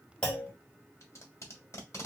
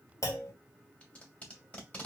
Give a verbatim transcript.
(no speech)